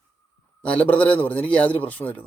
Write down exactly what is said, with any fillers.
നല്ല ബ്രദറെ എന്ന് പറഞ്ഞു. എനിക്ക് യാതൊരു പ്രശ്നമായിരുന്നു.